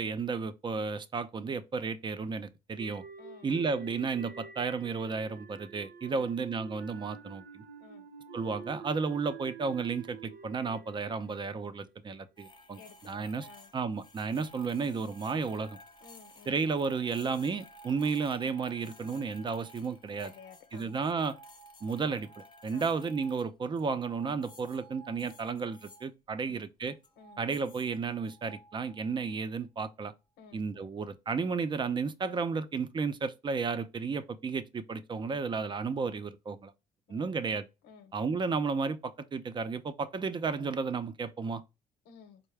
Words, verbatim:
எந்த இப்போ ஸ்டாக் வந்து எப்ப ரேட் ஏறும்னு எனக்கு ம், தெரியும். ம், இல்ல அப்டின்னா இந்த பத்தாயிரம் இருபதாயிரம் வருது. இத வந்து நாங்க வந்து மாத்தணும் அப்டின்னு ம். சொல்லுவாங்க. அதுல உள்ள போயிட்டு அவங்க லிங்க கிளிக் பண்ணா நாப்பதாயிரம் ஐம்பதாயிரம் ஒரு லட்சம்னு எல்லாத்தையும் எடுப்பாங்க. நான் எடுத்துக்கலாம். என்ன ஸ் ஆ. ஆமா. நான் என்ன சொல்வேன்னா, இது ஒரு மாய உலகம். ம், ம். திரையில வரும் எல்லாமே உண்மையிலும் அதே மாரி இருக்கணும்னு எந்த அவசியமும் கிடையாது. கிடையாது. ஆமா. இதுதான் முதல் அடிப்படை. ஆ. இரண்டாவது நீங்க ஒரு பொருள் வாங்கணும்னா, அந்த பொருளுக்குன்னு தனியா தளங்கள் இருக்கு, கடை இருக்கு. ம், கடையில போய் என்னன்னு விசாரிக்கலாம். என்ன ஏதுன்னு பார்க்கலாம். ம். இந்த ஒரு தனி மனிதர் அந்த Instagramல இருக்க இன்ஃப்ளூயன்சர்ஸ்லாம் யாரு? பெரிய இப்ப பிஹெச்டி படிச்சவங்களா? இல்ல அதுல அனுபவ அறிவு இருக்கவங்களா? ம், இன்னும் கிடையாது. ம், அவங்களும் நம்மள மாரி பக்கத்து வீட்டுக்காரங்க. இப்போ பக்கத்து வீட்டுக்காரன் சொல்றத நம்ம கேட்போமா? ம்.